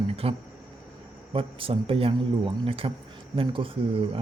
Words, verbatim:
นะครับวัดสันปะยังหลวงนะครับนั่นก็คือ